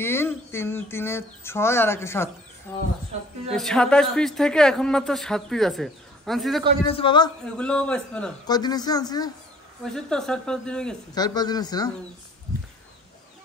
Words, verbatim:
তিন তিন তিনে ছয় আর একে সাত, সাতাশ পিস থেকে এখন মাত্র সাত পিস আছে। আনসিতে কদিন আছে বাবা? এগুলো বাঁচবে না। কদিন আছে আনসিতে? ওই তো চার পাঁচ দিন হয়ে গেছে। চার পাঁচ দিন আছে না?